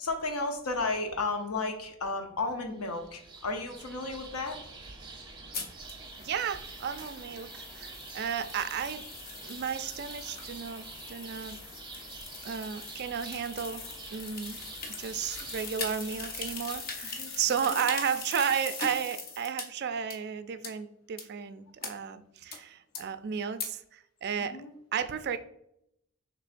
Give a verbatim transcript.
Something else that I um, like, um, almond milk. Are you familiar with that? Yeah, almond milk. Uh, I, I my stomach do not do not uh, cannot handle um, just regular milk anymore. So I have tried I I have tried different different uh, uh, milks. Uh, I prefer